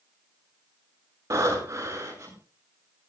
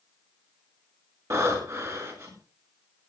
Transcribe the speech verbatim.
(no speech)